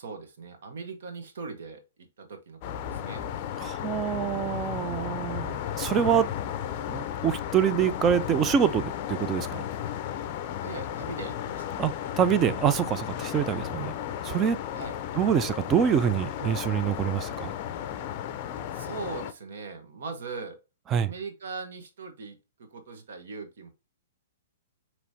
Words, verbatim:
そうですね。アメリカに一人で行った時のことですね。はあ。それはお一人で行かれて、お仕事でっていうことですか？いえ、旅で行きました。あ、旅で。あ、そうかそうか、一人旅ですもんね。それ、はい。どうでしたか？どういう風に印象に残りましたか？そうですね。まず、はい。アメリカに一人で行くこと自体勇気も